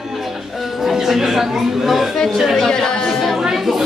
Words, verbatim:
euh, bah, En fait, il y a la